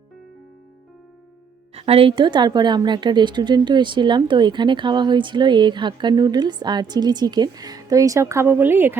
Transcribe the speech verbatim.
আর এই তো তারপরে আমরা একটা রেস্টুরেন্টে এসেছিলাম। তো এখানে খাওয়া হয়েছিল এগ হাক্কা নুডলস আর চিলি চিকেন। তো এইসব খাবো বলেই এখানে